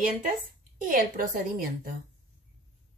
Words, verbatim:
Dientes y el procedimiento.